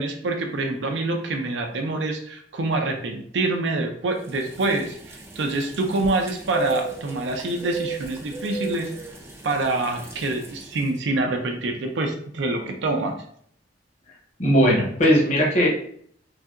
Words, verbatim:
es porque, por ejemplo, a mí lo que me da temor es como arrepentirme después. después. Entonces, ¿tú cómo haces para tomar así decisiones difíciles para que sin, sin arrepentirte pues de lo que tomas? Bueno, pues mira que